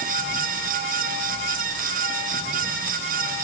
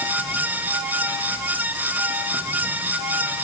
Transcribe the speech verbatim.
(no speech)